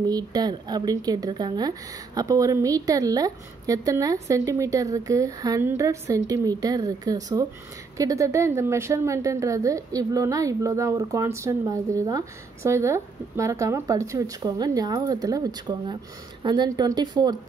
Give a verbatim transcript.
Metre அப்படின்னு கேட்டிருக்காங்க. அப்போ ஒரு மீட்டரில் எத்தனை சென்டிமீட்டர் இருக்குது? ஹண்ட்ரட் சென்டிமீட்டர் இருக்குது. ஸோ கிட்டத்தட்ட இந்த மெஷர்மெண்ட்டுன்றது இவ்வளோனா இவ்வளோ தான், ஒரு கான்ஸ்டன்ட் மாதிரி தான். ஸோ இதை மறக்காமல் படித்து வச்சுக்கோங்க, ஞாபகத்தில் வச்சுக்கோங்க. And then twenty fourth